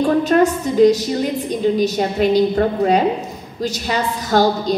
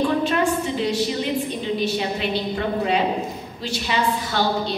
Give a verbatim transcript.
In contrast to the She Leads Indonesia training program, which has helped in